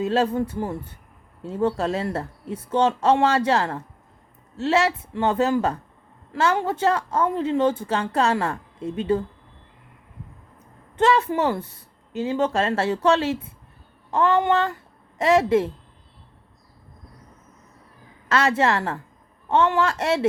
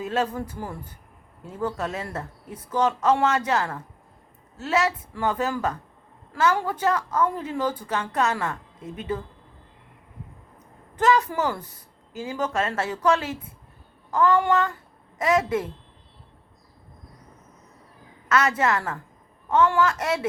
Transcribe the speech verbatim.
eleventh month in Igbo calendar is called ọnwa Ajana. Late November, na ngwụcha ọnwa iri na otu ka nke a na-ebido. twelve months in Igbo calendar, you call it ọnwa Ede Ajana. ọnwa Ede